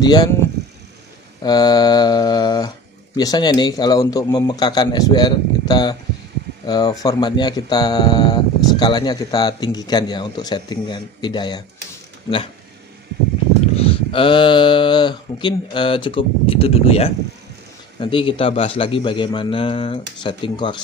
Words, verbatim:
Kemudian uh, biasanya nih kalau untuk memekakan S W R kita uh, formatnya kita skalanya kita tinggikan ya untuk settingan Hidayah. Nah uh, mungkin uh, cukup itu dulu ya. Nanti kita bahas lagi bagaimana setting koaksi